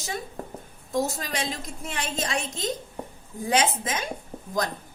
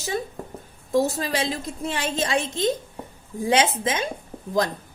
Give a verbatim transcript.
तो उसमें वैल्यू कितनी आएगी, आई की लेस देन वन।